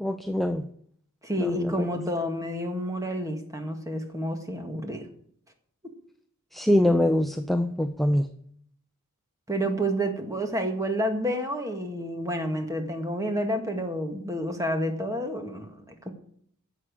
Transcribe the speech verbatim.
Como que no, Sí, no, y no me como gusta. todo medio moralista, no sé, es como si aburrido. Sí, no me gusta tampoco a mí. Pero pues, de, o sea, igual las veo y bueno, me entretengo viéndola, pero, pues, o sea, de todo, mm,